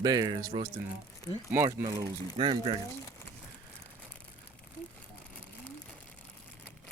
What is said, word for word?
bears roasting marshmallows and graham crackers.